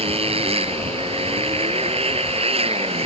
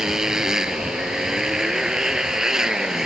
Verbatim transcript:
(no speech)